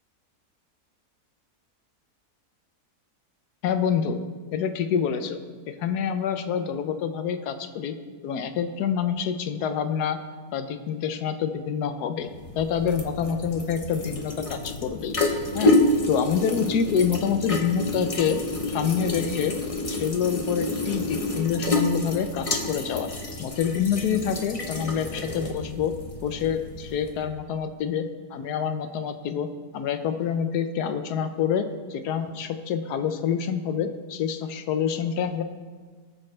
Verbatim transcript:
হ্যাঁ বন্ধু, এটা ঠিকই বলেছো। এখানে আমরা সবাই দলগতভাবেই কাজ করি এবং এক একজন মানুষের চিন্তা ভাবনা বা দিক নির্দেশনা তো বিভিন্ন হবে, তাই তাদের মতামতের মধ্যে একটা ভিন্নতা কাজ করবে। হ্যাঁ, তো আমাদের উচিত এই মতামতের ভিন্নতাকে সামনে রেখে সেগুলোর উপর একটি দিক নির্দেশনামূলকভাবে কাজ করে যাওয়া। মতের ভিন্ন যদি থাকে তাহলে আমরা একসাথে বসবো, বসে সে তার মতামত দিবে, আমি আমার মতামত দিব। আমরা একে অপরের মধ্যে একটি আলোচনা করে যেটা সবচেয়ে ভালো সলিউশন হবে সেই সলিউশনটা আমরা